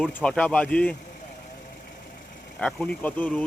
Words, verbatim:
ভোর ছটা বাজে, এখনই কত রোদ